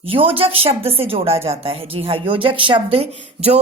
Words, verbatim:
योजक शब्द से जोड़ा जाता है। जी हाँ, योजक शब्द जो